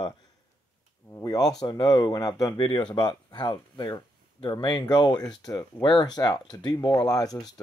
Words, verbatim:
Uh, we also know, when I've done videos about how their their main goal is to wear us out, to demoralize us, to